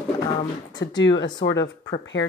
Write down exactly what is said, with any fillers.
um, to do a sort of prepared